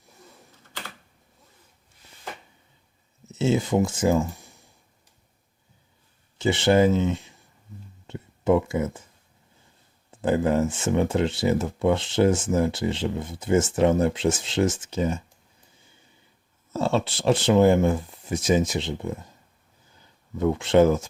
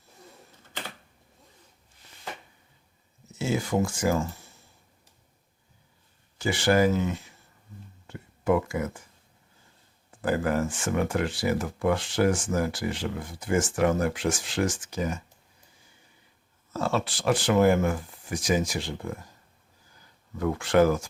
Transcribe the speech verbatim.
i funkcją kieszeni, czyli pocket. Tutaj dałem symetrycznie do płaszczyzny, czyli żeby w dwie strony przez wszystkie. No, otrzymujemy wycięcie, żeby był przelot